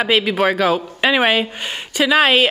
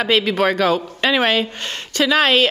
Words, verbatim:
Baby boy, go. Anyway, tonight